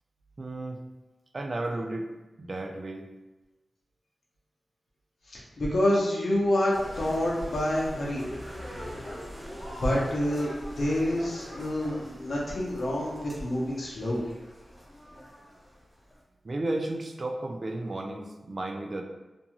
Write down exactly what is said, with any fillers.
Hmm, I never looked it that way. Because you are taught by hurry, but uh, there is uh, nothing wrong with moving slowly. Maybe I should stop comparing mornings mine with others.